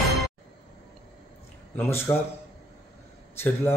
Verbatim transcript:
નમસ્કાર. છેલ્લા